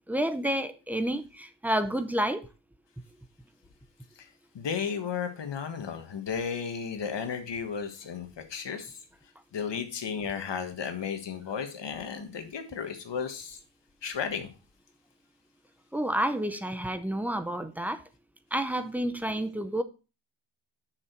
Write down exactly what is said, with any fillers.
Were they any uh, good live? They were phenomenal. They the energy was infectious. The lead singer has the amazing voice, and the guitarist was shredding. Oh, I wish I had known about that. I have been trying to go